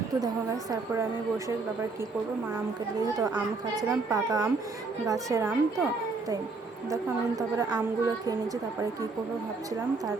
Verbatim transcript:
তো দেখো গাছ, তারপরে আমি বসে তারপরে কী করবো, মা আম কেটে দিয়েছে, তো আম খাচ্ছিলাম, পাকা আম, গাছের আম তো তাই। দেখো আমি তারপরে আমগুলো খেয়ে নিয়েছি, তারপরে কী করবো ভাবছিলাম। তার